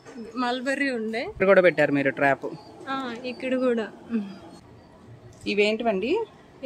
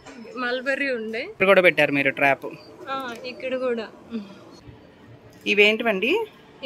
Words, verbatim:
Mulberry ఉండే ఇక్కడ కూడా పెట్టారు మీరు ట్రాప్. ఇక్కడ కూడా. ఇవేంటివండి?